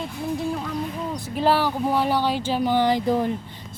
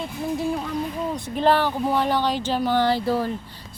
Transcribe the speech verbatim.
Nandiyan yung amo ko. Sige lang, kumuha lang kayo dyan mga idol.